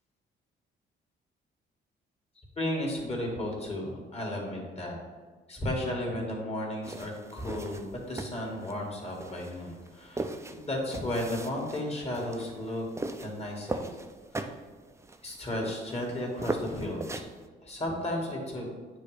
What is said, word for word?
Spring is beautiful too, I'll admit that. Especially when the mornings are cool but the sun warms up by noon. That's when the mountain shadows look the nicest, stretched gently across the fields. Sometimes I took